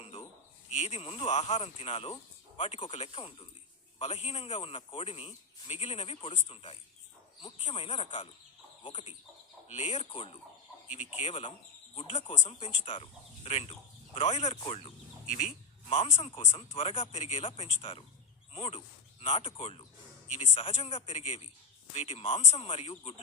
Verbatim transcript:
ఉందో, ఏది ముందు ఆహారం తినాలో వాటికొక లెక్క ఉంటుంది. బలహీనంగా ఉన్న కోడిని మిగిలినవి పొడుస్తుంటాయి. ముఖ్యమైన రకాలు: ఒకటి, లేయర్ కోళ్లు. ఇవి కేవలం గుడ్ల కోసం పెంచుతారు. రెండు, బ్రాయిలర్ కోళ్లు. ఇవి మాంసం కోసం త్వరగా పెరిగేలా పెంచుతారు. మూడు, నాటుకోళ్లు. ఇవి సహజంగా పెరిగేవి. వీటి మాంసం మరియు గుడ్లు